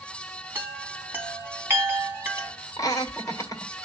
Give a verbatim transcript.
(no speech)